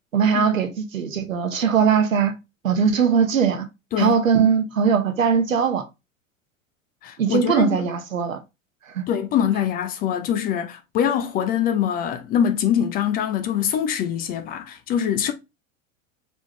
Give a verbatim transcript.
我们还要给自己这个吃喝拉撒，保证生活质量，还要对，跟朋友和家人交往，已经我觉得不能再压缩了。对，不能再压缩，就是不要活得那么那么紧紧张张的，就是松弛一些吧，就是生